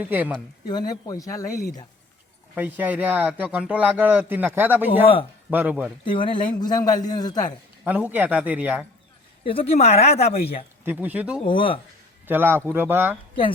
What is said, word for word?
કે મન ઈવને પૈસા લઈ લીધા પૈસા રહ્યા તો કંટ્રોલ આગળ થી નખ્યા હતા પૈસા બરોબર ઈવને લઈને ગુજામ ગાલી દીધો જતા રે અને હું કહેતા તે રહ્યા એ તો કે મારા હતા પૈસા તે પૂછ્યું તું ઓહ ચલા પૂરબા